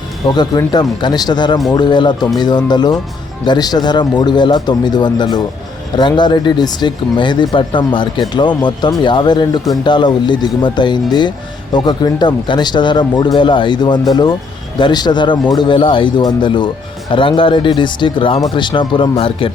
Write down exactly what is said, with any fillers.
ఒక క్వింటం కనిష్ట ధర మూడు వేల తొమ్మిది వందలు, గరిష్ట ధర మూడు వేల తొమ్మిది వందలు. రంగారెడ్డి డిస్టిక్ మెహదీపట్నం మార్కెట్లో మొత్తం యాభై రెండు క్వింటాల ఉల్లి దిగుమతి అయింది. ఒక క్వింటం కనిష్ట ధర మూడు వేల ఐదు వందలు, గరిష్ట ధర మూడు వేల ఐదు వందలు. Rangareddy district Ramakrishnapuram market